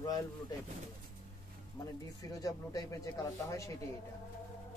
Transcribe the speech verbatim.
Royal blue টাইপের, মানে deep ফিরোজা blue টাইপের যে কালারটা হয় সেটাই এটা।